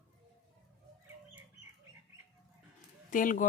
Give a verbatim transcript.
তেল